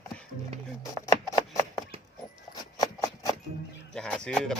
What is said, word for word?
จะหาซื้อกับ